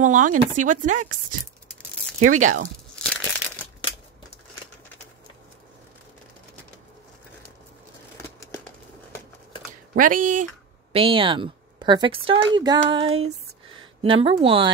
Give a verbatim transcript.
along and see what's next. Here we go. Ready? Bam. Perfect star, you guys. Number one.